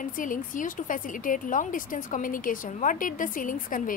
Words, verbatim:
and ceilings used to facilitate long-distance communication. What did the ceilings convey?